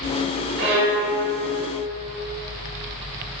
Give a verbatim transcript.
(no speech)